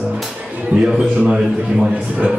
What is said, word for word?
І я хочу навіть такий маленький секрет